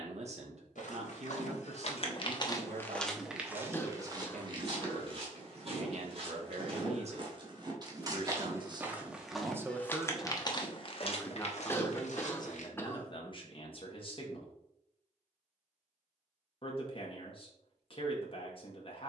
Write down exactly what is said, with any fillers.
and listened, but not hearing or perceiving anything whereby he might judge those who come to serve, and for a very uneasy. Verse twenty-seven. And also a third time, and could not comprehend the reason that none of them should answer his signal. Heard the panniers, carried the bags into the house.